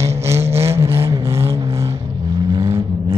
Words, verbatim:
(no speech)